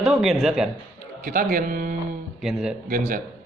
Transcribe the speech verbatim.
Itu Gen Z kan? Kita Gen Gen Z. Gen Z.